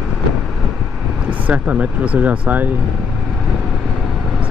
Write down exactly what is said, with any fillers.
que certamente você já sai